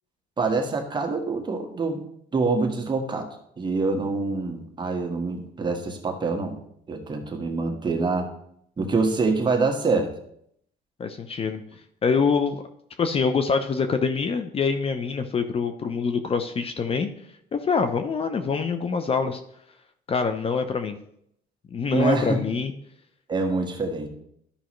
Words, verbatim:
Parece a cara do, do, do, do ombro deslocado. E eu não, ah, eu não me presto esse papel, não. Eu tento me manter na, no que eu sei que vai dar certo. Faz sentido. Aí eu, tipo assim, eu gostava de fazer academia, e aí minha mina foi pro, pro mundo do CrossFit também. Eu falei, ah, vamos lá, né? Vamos em algumas aulas. Cara, não é pra mim. Não é pra mim. É muito diferente.